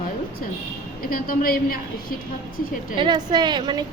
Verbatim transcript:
বুঝছেন, এখানে তো আমরা এমনি শেখাচ্ছি সেটা। এটা আছে মানে